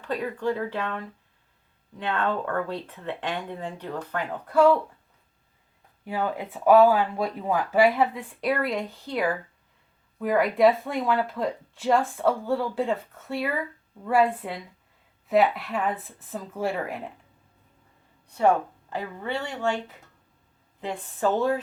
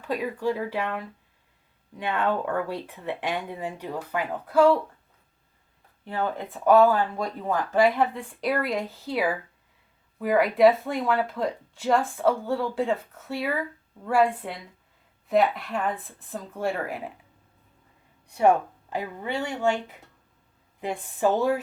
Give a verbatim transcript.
put your glitter down now or wait till the end and then do a final coat. You know, it's all on what you want. But I have this area here where I definitely want to put just a little bit of clear resin that has some glitter in it. So I really like this Solar